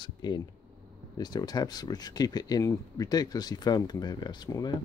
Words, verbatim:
in. These little tabs which keep it in ridiculously firm compared with how small they are.